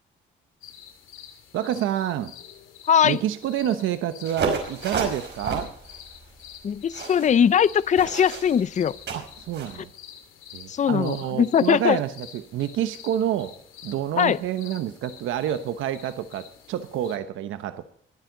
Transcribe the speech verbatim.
若さん、メキはい。シコでの生活はいかがですか？メキシコで意外と暮らしやすいんですよ。あ、そうなんだ。えーあそうなの。のー細かい話になって、メキシコのどのはい。辺なんですかとか、あるいは都会かとか、ちょっと郊外とか田舎とか。